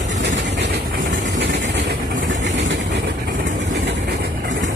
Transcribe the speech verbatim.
(no speech)